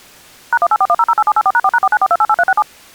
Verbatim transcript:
(no speech)